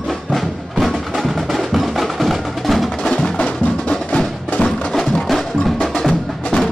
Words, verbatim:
(no speech)